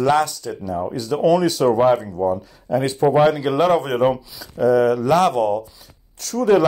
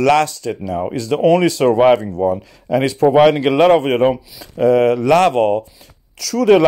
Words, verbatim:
lasted now, is the only surviving one, and is providing a lot of, you know, uh, lava through the